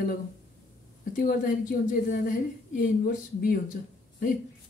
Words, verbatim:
लगौँ त्यो गर्दाखेरि के हुन्छ यता जाँदाखेरि ए इन्भर्स बी हुन्छ है।